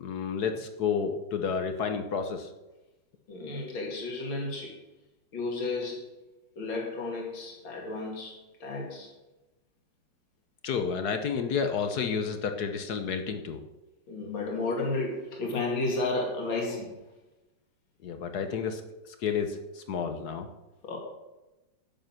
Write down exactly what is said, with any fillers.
Mm, let's go to the refining process. Mm, like Switzerland uses electronics advanced tags. True, and I think India also uses the traditional melting too. Mm, but modern re- refineries are rising. Yeah, but I think the s- scale is small now. Uh,